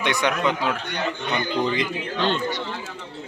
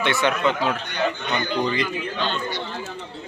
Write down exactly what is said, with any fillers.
ಸರ್ಪತ್ ನೋಡ್ರಿ ಒಂದು ಕೂರ್ಗಿ